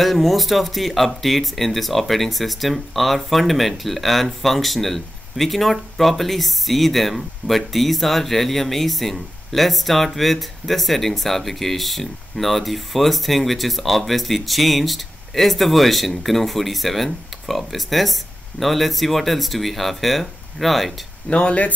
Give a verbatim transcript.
Well, most of the updates in this operating system are fundamental and functional. We cannot properly see them, but these are really amazing. Let's start with the settings application. Now the first thing which is obviously changed is the version G N U forty-seven for obviousness. Now let's see what else do we have here. Right. Now let's